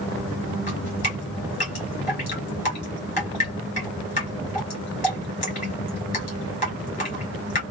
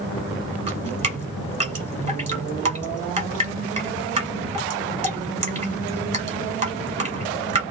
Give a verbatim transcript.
(no speech)